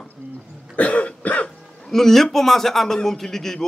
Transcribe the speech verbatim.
ñun ñëpp commencé ànd ak moom ci liggéey bi